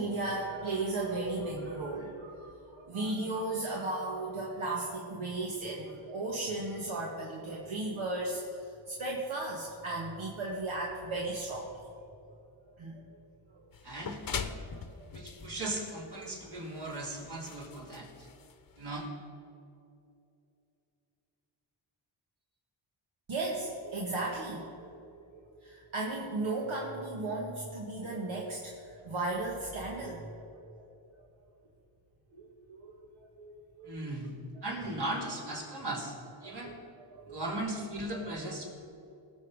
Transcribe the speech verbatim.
Media plays a very big role. Videos about the plastic waste in oceans or polluted rivers spread fast and people react very strongly. and which pushes companies to be more responsible for that. You know, Yes, exactly. I mean, no company wants to be the next viral scandal. Hmm. And not just customers, even governments feel the pressures too.